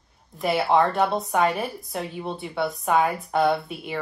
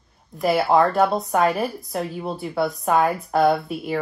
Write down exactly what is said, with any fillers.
They are double-sided, so you will do both sides of the ear